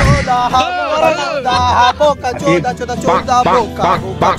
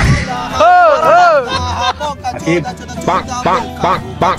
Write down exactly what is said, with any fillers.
Aqui, pá, pá, pá, pá.